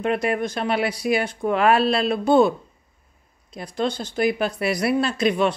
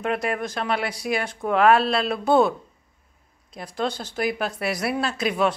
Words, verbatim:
πρωτεύουσα Μαλαισίας Κουάλα Λουμπούρ. Και αυτό σας το είπα χθες, δεν είναι ακριβώς